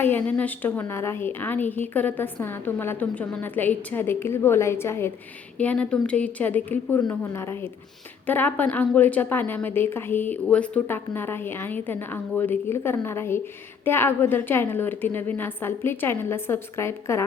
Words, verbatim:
याने नष्ट होणार आहे आणि ही करत असताना तुम्हाला तुमच्या मनातल्या इच्छा देखील बोलायच्या आहेत. यानं तुमच्या इच्छा देखील पूर्ण होणार आहेत. तर आपण आंघोळीच्या पाण्यामध्ये काही वस्तू टाकणार आहे आणि त्यांना आंघोळ देखील करणार आहे. त्या अगोदर चॅनलवरती नवीन असाल प्लीज चॅनलला सबस्क्राईब करा.